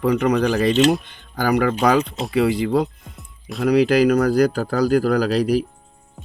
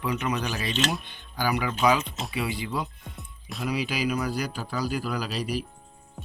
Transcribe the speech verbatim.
পয়েন্টের মাঝে লাগাই দিব আর আমরা বাল্ব ওকে হয়ে যাব। এখন আমি এটা ইনোর মাঝে তাতাল দিয়ে তোলা লাগাই দিই।